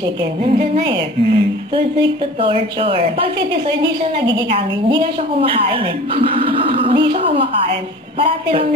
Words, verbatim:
chicken. Nandiyan na eh. Mm. So it's like the torture. Pag si Tisoy, hindi siya nagiging angry. Hindi nga siya kumakain eh. Hindi siya kumakain. Parati lang